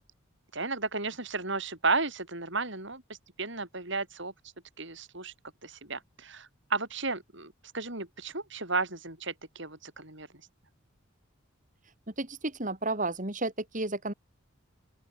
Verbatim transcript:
Я иногда, конечно, всё равно ошибаюсь, это нормально, но постепенно появляется опыт всё-таки слушать как-то себя. А вообще, м, скажи мне, почему вообще важно замечать такие вот закономерности? Ну, ты действительно права, замечать такие закономерности